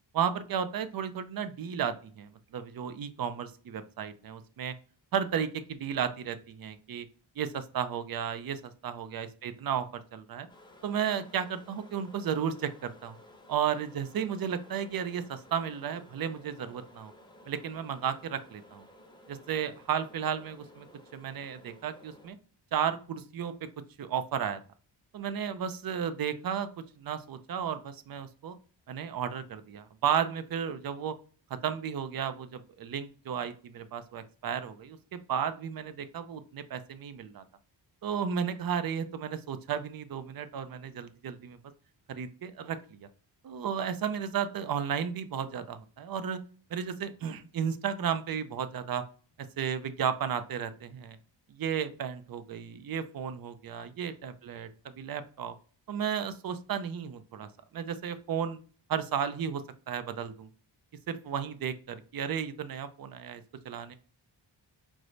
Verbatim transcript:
वहाँ पर क्या होता है थोड़ी-थोड़ी ना डील आती हैं, मतलब जो ई-कॉमर्स की वेबसाइट है उसमें हर तरीके की डील आती रहती हैं कि ये सस्ता हो गया, ये सस्ता हो गया, इस पे इतना ऑफ़र चल रहा है। तो मैं क्या करता हूँ कि उनको ज़रूर चेक करता हूँ और जैसे ही मुझे लगता है कि यार ये सस्ता मिल रहा है, भले मुझे ज़रूरत ना हो, लेकिन मैं मँगा के रख लेता हूँ। जैसे हाल-फिलहाल में उसमें कुछ मैंने देखा कि उसमें चार कुर्सियों पे कुछ ऑफ़र आया था। तो मैंने बस देखा, कुछ ना सोचा और बस मैं उसको मैंने ऑर्डर कर दिया। बाद में फिर जब वो खत्म भी हो गया, वो जब लिंक जो आई थी मेरे पास वो एक्सपायर हो गई, उसके बाद भी मैंने देखा वो उतने पैसे में ही मिल रहा था। तो मैंने कहा अरे! ये तो मैंने सोचा भी नहीं दो मिनट और मैंने जल्दी-जल्दी में बस खरीद के रख लिया। तो ऐसा मेरे साथ ऑनलाइन भी बहुत ज़्यादा होता है और मेरे जैसे इंस्टाग्राम पे भी बहुत ज़्यादा ऐसे विज्ञापन आते रहते हैं। ये पैंट हो गई, ये फ़ोन हो गया, ये टैबलेट, कभी लैपटॉप। तो मैं सोचता नहीं हूँ थोड़ा-सा। मैं जैसे फ़ोन हर साल ही हो सकता है बदल दूँ, कि सिर्फ़ वहीं देख कर कि अरे! ये तो नया फ़ोन आया है इसको चलाने